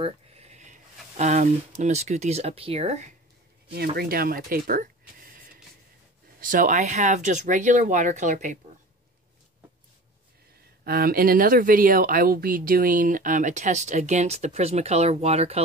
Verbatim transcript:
Um, I'm going to scoot these up here and bring down my paper. So I have just regular watercolor paper. Um, in another video, I will be doing um, a test against the Prismacolor watercolor